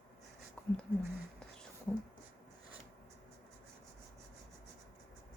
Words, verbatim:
컴퓨터명도 주고